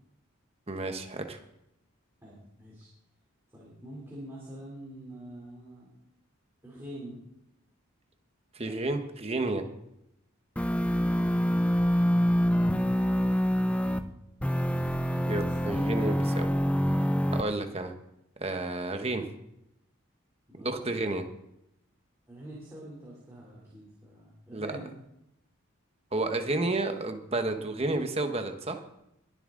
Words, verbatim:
ماشي حلو. حلو ماشي. طيب ممكن مثلا آه، غين. في غين، غينيا. يلا غينيا بيساو. أقول لك أنا، آه غين، أخت غينيا. غينيا بيساو دي انت قلتها اكيد، لا فغين. لا، هو غينيا بلد وغينيا بيساو بلد، صح؟